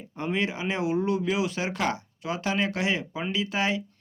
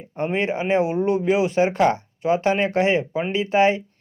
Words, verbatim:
અમીર અને ઉલ્લુ બેઉ સરખા. ચોથાને કહે પંડિતાઈ